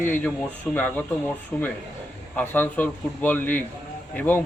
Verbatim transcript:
এই যে মরশুমে আগত মরশুমে আসানসোল ফুটবল লিগ এবং